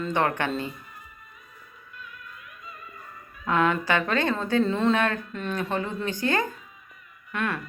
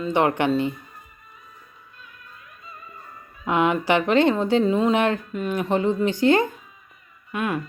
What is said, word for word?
দরকার নেই। আর তারপরে এর মধ্যে নুন আর হলুদ মিশিয়ে হুম